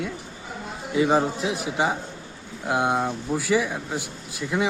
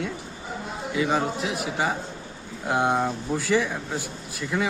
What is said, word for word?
এইবার হচ্ছে সেটা বসে একটা সেখানে